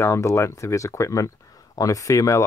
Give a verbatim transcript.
down the length of his equipment. On a female